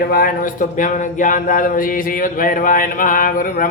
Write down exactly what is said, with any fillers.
भैरवाय नमस्तुभ्यं ज्ञानदातमसि श्रीमद्भैरवाय नमः गुरु